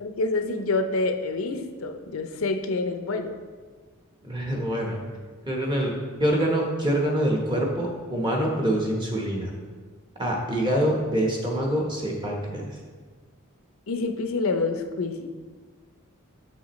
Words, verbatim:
Porque eso sí, yo te he visto, yo sé que eres bueno. Bueno, ¿qué órgano del, qué órgano, qué órgano del cuerpo humano produce insulina? A, hígado, B, estómago, C, páncreas. Easy peasy lemon squeezy.